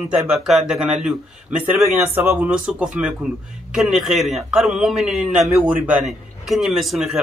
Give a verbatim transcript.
Taibaka daga liu mesrebe ganya sababu no su kof mekundu kenni khairinya qar mu'minin na me wori bane kenni mesunu